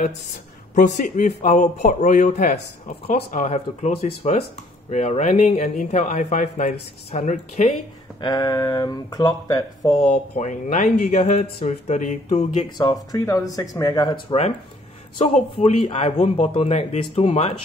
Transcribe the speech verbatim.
Let's proceed with our Port Royal test. Of course, I'll have to close this first. We are running an Intel i five ninety-six hundred K, um, clocked at four point nine gigahertz with thirty-two gigs of three thousand six megahertz RAM. So hopefully I won't bottleneck this too much.